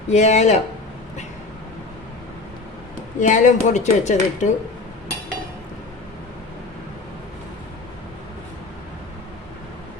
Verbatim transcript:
ഏലം ഏലം പൊടിച്ച് വെച്ചതിട്ടു.